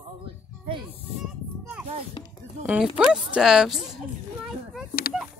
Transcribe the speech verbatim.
Hey, guys, any footsteps?